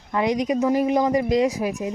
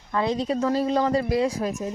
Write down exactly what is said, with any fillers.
আর এইদিকের দড়িগুলো আমাদের বেশ হয়েছে।